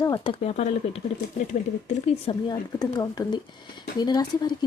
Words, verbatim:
వర్తక వ్యాపారాలు పెట్టుబడి పెట్టినటువంటి వ్యక్తులకు ఈ సమయం అద్భుతంగా ఉంటుంది. మీనరాశి వారికి